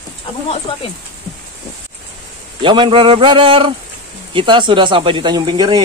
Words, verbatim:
Abang mau suapin. Ya main brother-brother, kita sudah sampai di Tanjung Pinggir nih.